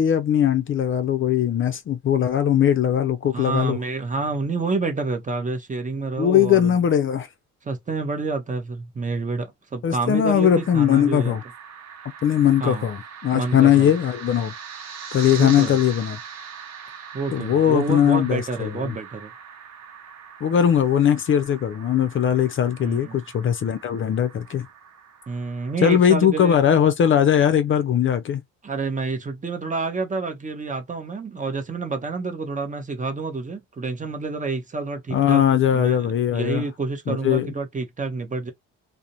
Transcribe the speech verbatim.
ये अपनी आंटी लगा लो, कोई मैस वो लगा लो, मेड लगा लो, कुक लगा हाँ लो। मैं हाँ उन्हीं वही बेटर रहता है, आप जैसे शेयरिंग में रहो वही और करना पड़ेगा। सस्ते में पड़ जाता है, फिर मेड वेड सब काम रास्ते भी में कर अगर लेती है, अपने खाना मन भी का हो खाओ, जाता है। अपने मन का हाँ खाओ, आज मन का खाना ये खाओ। आज बनाओ, कल ये वो खाना तो है, कल ये बनाओ। वो तो तो है, वो वो वो अपना बहुत बेस्ट बेटर है, बहुत रहेगा। बेटर है। वो करूंगा, वो नेक्स्ट ईयर से करूंगा मैं, फिलहाल एक साल के लिए कुछ छोटा सिलेंडर ब्लेंडर करके। हम्म, नहीं चल एक भाई, साल तू के कब आ लिए। रहा है हॉस्टल? आ जा यार, एक बार घूम जा के। अरे मैं ये छुट्टी में थोड़ा आ गया था, बाकी अभी आता हूँ मैं। और जैसे मैंने बताया ना तेरे को, थोड़ा मैं सिखा दूंगा तुझे, तू टेंशन मत ले, जरा एक साल थोड़ा ठीक ठाक। हाँ, आ जा आ मैं जा भाई, आ जा। यही कोशिश मुझे करूंगा कि थोड़ा ठीक ठाक निपट जाए।